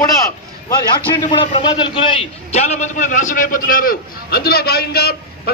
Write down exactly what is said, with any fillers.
కూడా వారి యాక్సిడెంట్ కూడా ప్రమాదాలకు గురై చాలా మంది కూడా నాశనం అయిపోతున్నారు. అందులో భాగంగా